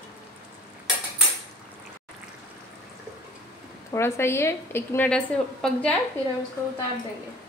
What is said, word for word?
थोड़ा सा ये एक मिनट ऐसे पक जाए फिर हम उसको उतार देंगे।